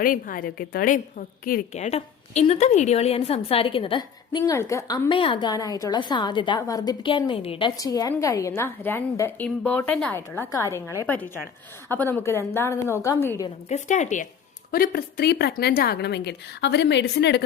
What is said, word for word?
ളെയും ആരോഗ്യത്തോടെയും ഒക്കെ ഇരിക്കുക കേട്ടോ. ഇന്നത്തെ വീഡിയോയിൽ ഞാൻ സംസാരിക്കുന്നത് നിങ്ങൾക്ക് അമ്മയാകാനായിട്ടുള്ള സാധ്യത വർദ്ധിപ്പിക്കാൻ വേണ്ടിയിട്ട് ചെയ്യാൻ കഴിയുന്ന രണ്ട് ഇമ്പോർട്ടൻ്റ് ആയിട്ടുള്ള കാര്യങ്ങളെ പറ്റിയിട്ടാണ്. അപ്പോൾ നമുക്കിത് എന്താണെന്ന് നോക്കാം. വീഡിയോ നമുക്ക് സ്റ്റാർട്ട് ചെയ്യാം. ഒരു സ്ത്രീ പ്രഗ്നന്റ് ആകണമെങ്കിൽ അവർ മെഡിസിൻ എടുക്കുന്ന